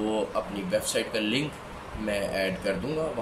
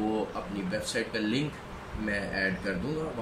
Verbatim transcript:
वो अपनी वेबसाइट का लिंक मैं ऐड कर दूंगा।